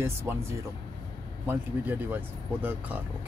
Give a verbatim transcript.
S ten multimedia device for the car. Okay.